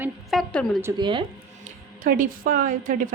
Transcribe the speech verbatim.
factor मिल चुके हैं thirty five thirty five